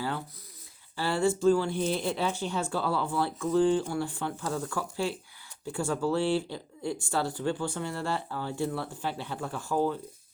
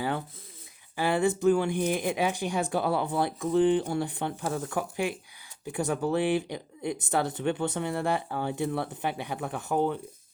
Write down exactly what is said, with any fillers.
now. Uh, this blue one here, it actually has got a lot of like glue on the front part of the cockpit, because I believe it, it started to rip or something like that. I didn't like the fact they had like a hole